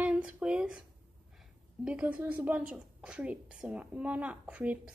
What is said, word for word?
hands with, because there's a bunch of creeps around. Well, not creeps,